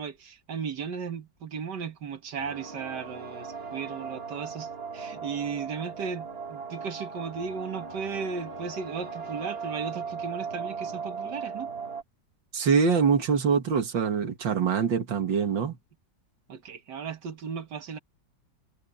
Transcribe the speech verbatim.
Hay, hay millones de Pokémones como Charizard o Squirtle o todos esos. Y realmente Pikachu, como te digo, uno puede, puede decir, oh, es popular, pero hay otros Pokémones también que son populares, ¿no? Sí, hay muchos otros, al Charmander también, ¿no? Ok, ahora es tu turno para hacer la...